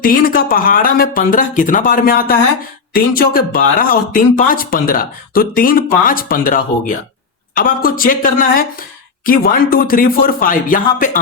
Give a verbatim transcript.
तीन का पहाड़ा में पंद्रह कितना बार में आता है? तीन चौके बारह और तीन पांच पंद्रह, तो तीन पांच पंद्रह हो गया। अब आपको चेक करना है कि one two three four five, यहां पे